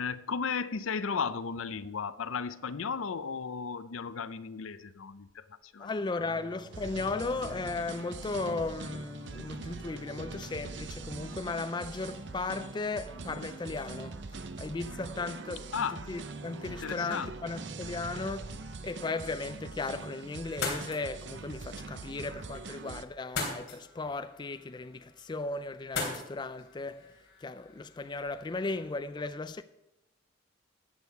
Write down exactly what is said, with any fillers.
Eh, come ti sei trovato con la lingua? Parlavi spagnolo o dialogavi in inglese, no? Internazionale? Allora, lo spagnolo è molto, mm, molto intuibile, molto semplice comunque, ma la maggior parte parla italiano. A Ibiza tanto, Ah, tutti, tanti ristoranti interessante. parlano italiano e poi ovviamente chiaro con il mio inglese comunque mi faccio capire per quanto riguarda i trasporti, chiedere indicazioni, ordinare al ristorante. Chiaro, lo spagnolo è la prima lingua, l'inglese la seconda.